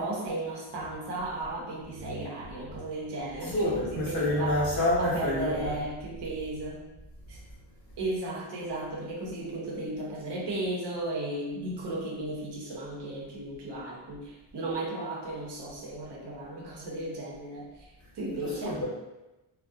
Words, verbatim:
sei in una stanza a ventisei gradi, una cosa del genere, Sì, per così mettere in tenta a sauna è freddo. perdere più peso. Esatto, esatto, perché così appunto ti aiuta a perdere peso e dicono che i benefici sono anche più, più alti. Non ho mai provato e non so se vorrei provare una cosa del genere. Tu invece? Interessante.